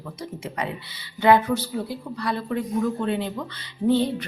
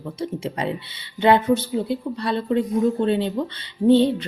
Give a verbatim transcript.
মতো নিতে পারেন। ড্রাই ফ্রুটসগুলোকে খুব ভালো করে গুঁড়ো করে নেব। নিয়ে